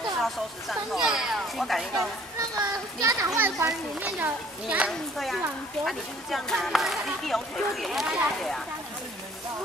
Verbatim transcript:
要收拾善后。我改一个。那个家长会馆里面的家长对呀，啊，你就是这样拿嘛，你你用腿不也用腿啊？